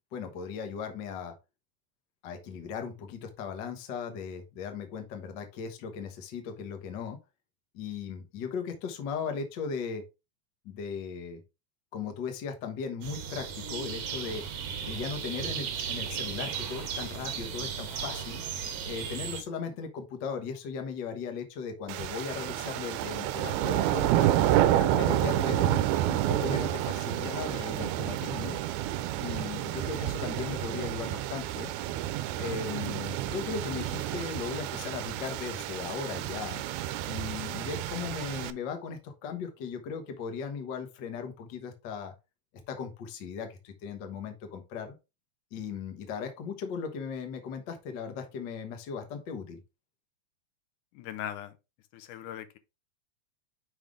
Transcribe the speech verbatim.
bueno, podría ayudarme a, a equilibrar un poquito esta balanza, de, de darme cuenta en verdad qué es lo que necesito, qué es lo que no. Y, y yo creo que esto sumado al hecho de, de, como tú decías también, muy práctico, el hecho de, de ya no tener en el, en el celular, que todo es tan rápido, todo es tan fácil, eh, tenerlo solamente en el computador. Y eso ya me llevaría al hecho de cuando voy a realizarlo de yo creo que eso también me podría ayudar bastante. Eh, creo que lo que me dijiste lo voy a empezar a aplicar desde ahora ya. Y ver cómo me, me va con estos cambios que yo creo que podrían igual frenar un poquito esta, esta compulsividad que estoy teniendo al momento de comprar. Y, y te agradezco mucho por lo que me, me comentaste, la verdad es que me, me ha sido bastante útil. De nada, estoy seguro de que